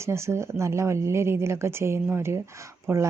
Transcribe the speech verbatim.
business നല്ല വലിയ രീതിയിലൊക്കെ ചെയ്യുന്ന ഒരു പിള്ള